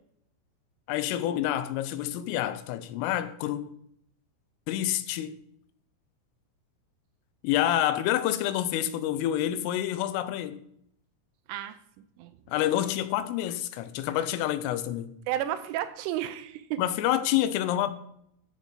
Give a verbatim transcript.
Aí chegou o Minato, o Minato chegou estrupiado, tadinho, magro, triste. E a primeira coisa que a Lenor fez quando viu ele foi rosnar pra ele. Ah, sim. É. A Lenor tinha quatro meses, cara. Tinha acabado de chegar lá em casa também. Era uma filhotinha. Uma filhotinha, querendo uma